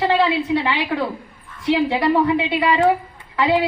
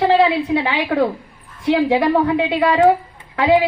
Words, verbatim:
నిలిచిన నాయకుడు సీఎం జగన్మోహన్ రెడ్డి గారు. అదే